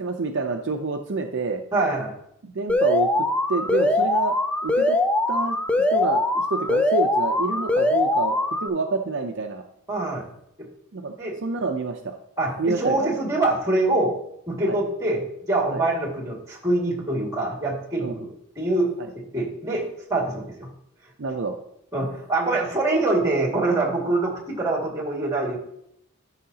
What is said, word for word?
ますみたいな情報を詰めて、はい、電波を送って、でもそれが受け取った人が人というか生物がいるのかどうかを結局分かってないみたいな、はい、なんかそんなのを見ました。あで小説ではそれを受け取って、はい、じゃあお前らの国を救いに行くというか、やっつけに行くっていう設定でスタートするんですよ。なるほど。うん、あごめん、それ以上にね、ごめんなさい、僕の口からはとても言えないです。